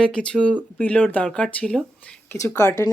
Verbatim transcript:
কিছু পিলোর দরকার ছিল, কিছু কার্টেন